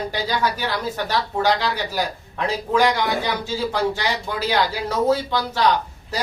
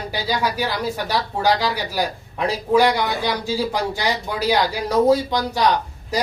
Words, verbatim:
त्याच्या खातीर आमी सदांच पुढाकार घेतले आणि कुळ्या गावाची आमची जी पंचायत बॉडी आहा जे णवूय पंच आहा